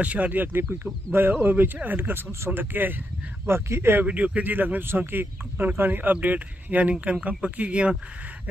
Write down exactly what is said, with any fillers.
शादियां clip add कर सुन रखे है। बाकी ए वीडियो के जी लगने तो की कनका अपडेट यानी कनका पक्की गया